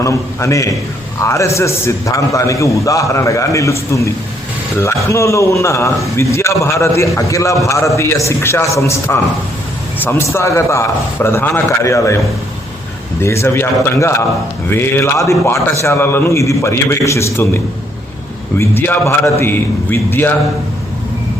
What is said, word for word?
అనే ఆర్ఎస్ఎస్ సిద్ధాంతానికి ఉదాహరణగా నిలుస్తుంది. లక్నోలో ఉన్న విద్యాభారతి అఖిల భారతీయ శిక్షా సంస్థాన్ సంస్థాగత ప్రధాన కార్యాలయం. దేశవ్యాప్తంగా వేలాది పాఠశాలలను ఇది పర్యవేక్షిస్తుంది. విద్యాభారతి విద్య,